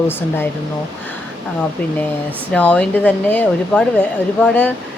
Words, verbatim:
ഉണ്ടായിരുന്നു. പിന്നെ സ്നോവിൻ്റെ തന്നെ ഒരുപാട് ഒരുപാട്